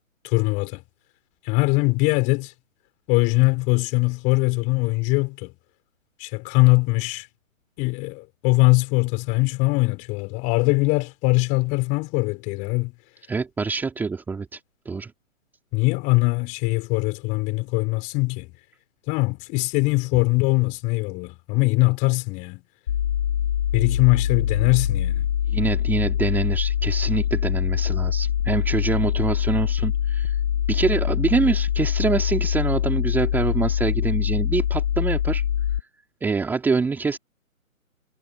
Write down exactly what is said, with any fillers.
turnuvada. Yani harbiden bir adet orijinal pozisyonu forvet olan oyuncu yoktu. İşte kanatmış, e, ofansif orta sahaymış falan oynatıyorlardı. Arda Güler, Barış Alper falan forvetteydi abi. Evet, Barış'ı atıyordu forvet. Doğru. Niye ana şeyi forvet olan birini koymazsın ki? Tamam, istediğin formda olmasın eyvallah. Ama yine atarsın ya. Bir iki maçta bir denersin yani. Yine yine denenir. Kesinlikle denenmesi lazım. Hem çocuğa motivasyon olsun. Bir kere bilemiyorsun. Kestiremezsin ki sen o adamın güzel performans sergilemeyeceğini. Bir patlama yapar. E, hadi önünü kes.